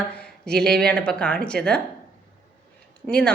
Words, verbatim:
ജിലേബിയാണ് ഇപ്പോൾ കാണിച്ചത്. ഇനി